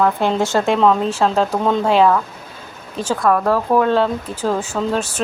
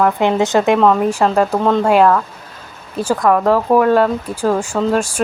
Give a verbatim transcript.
আমার ফ্রেন্ডদের সাথে মমি, শান্তা, তুমন ভাইয়া কিছু খাওয়া দাওয়া করলাম, কিছু সুন্দর